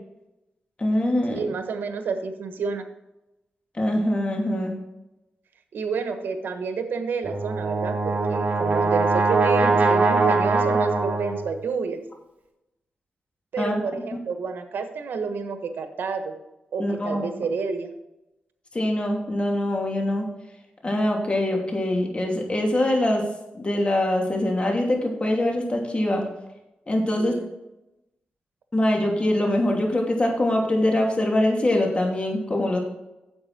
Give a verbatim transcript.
Sí, Ah, más o menos así funciona. ajá, ajá. Y bueno, que también depende de la zona, ¿verdad? Porque como donde nosotros vivimos, el Monte Cañón son más propenso a lluvias. Pero, por Ah, ejemplo, Guanacaste no es lo mismo que Cartago o que tal vez no, Heredia. sí, no, no, no, yo no. Ah, ok, ok. Es, eso de las, de los escenarios de que puede llover esta chiva. Entonces, Sí, mae, yo quiero, lo mejor yo creo que es a como aprender a observar el cielo también, como lo